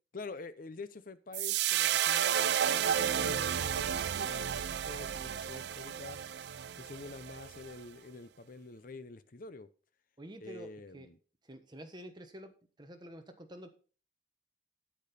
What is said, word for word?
Claro, el Age of Empires como que se simula más en el, en el papel del rey en el escritorio. Oye, pero eh, que se, se me hace bien interesante lo, interesante lo que me estás contando.